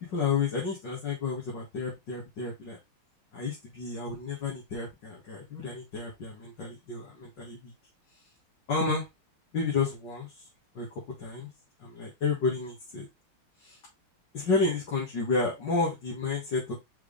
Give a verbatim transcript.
People are always, I think it's understand people are always about therapy, therapy, therapy. Like, I used to be, I would never need therapy kind of guy. People that need therapy are mentally ill and mentally weak. Um, maybe just once or a couple times. I'm like, everybody needs it. Especially in this country where more of the mindset of